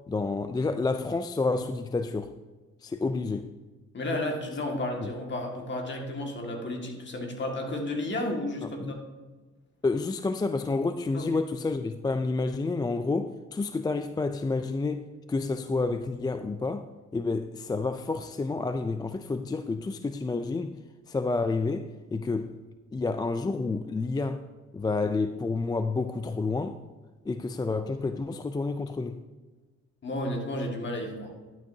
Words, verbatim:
Dans... Déjà, la France sera sous dictature. C'est obligé. Mais là, là, tu sais, on parle, on part, on part directement sur de la politique, tout ça. Mais tu parles à cause de l'I A ou juste comme ça? Euh, juste comme ça, parce qu'en gros, tu me dis, ouais, tout ça, j'arrive pas à me l'imaginer, mais en gros, tout ce que tu n'arrives pas à t'imaginer, que ça soit avec l'I A ou pas, eh ben, ça va forcément arriver. En fait, il faut te dire que tout ce que tu imagines, ça va arriver, et que il y a un jour où l'I A va aller, pour moi, beaucoup trop loin, et que ça va complètement se retourner contre nous. Moi, honnêtement, j'ai du mal à y croire.